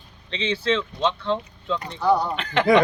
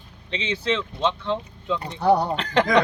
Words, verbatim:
लेकिन इससे वक खाओ चौक नहीं खाओ।